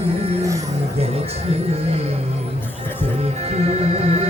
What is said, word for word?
গেছে